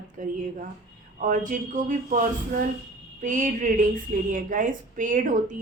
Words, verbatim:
करिएगा। और जिनको भी पर्सनल पेड रीडिंग्स लेनी है गाइस, पेड होती